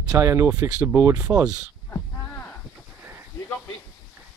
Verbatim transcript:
Taya no fixed the board fuzz. You got me.